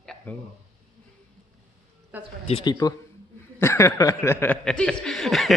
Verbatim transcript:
Yeah. Oh. That's what These people? These people!